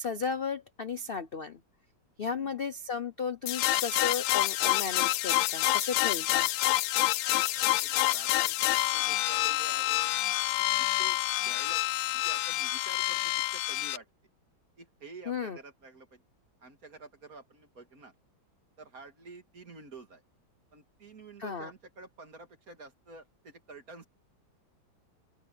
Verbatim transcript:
सजावट आणि साठवण ह्यामध्ये समतोल तुम्ही कसं अ, मॅनेज करता? कसं ठेवता? बघा आता ह्याच्यात असं झालेलं आहे, की जितकं द्यायला म्हणजे आपण विचार करतो तितकं कमी वाटते, की हे आपल्या हं. घरात लागलं पाहिजे. आमच्या घरात अगर आपण बघणार, तर हार्डली तीन विंडोज आहे. पण तीन विंडोजचे हां. आमच्याकडे पंधरा पेक्षा जास्त त्याचे कर्टन्स